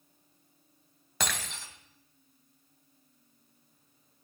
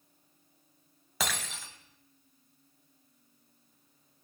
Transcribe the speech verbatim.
(no speech)